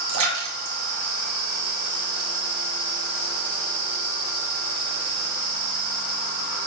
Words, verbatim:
(no speech)